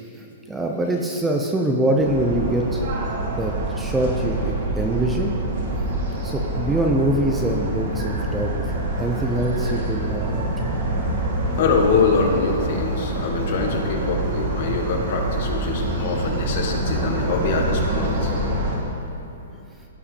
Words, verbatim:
Uh, but it's uh, so rewarding when you get that shot you envision. So, beyond movies and books and photography, anything else you've been uh, up to? Not a whole lot of new things. I've been trying to keep up with my yoga practice, which is more of a necessity than a hobby at this point.